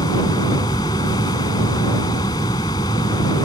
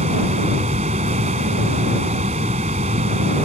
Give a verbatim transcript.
(no speech)